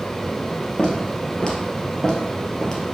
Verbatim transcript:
(no speech)